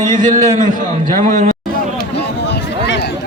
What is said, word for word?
يذل من صام جامع